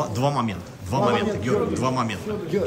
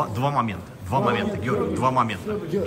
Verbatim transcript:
Два момента, два момента, Георгий, два момента.